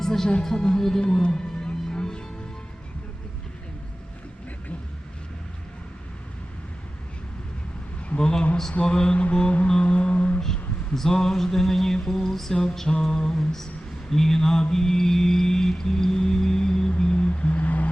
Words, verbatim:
за жертвами Голодомору. Благословен Бог наш, завжди нині повсякчас, і на віки віків.